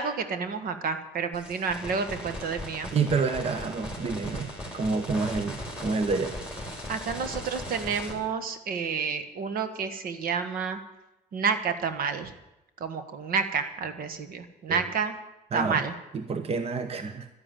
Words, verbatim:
algo que tenemos acá, pero continúa, luego te cuento del mío. Y pero ven acá, no, dime, ¿cómo, cómo es el, cómo es el de allá? Acá nosotros tenemos eh, uno que se llama Nacatamal, como con naca al principio. Naca tamal. Ah, ¿y por qué naca?